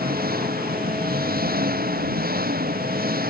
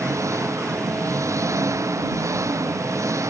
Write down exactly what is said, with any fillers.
(no speech)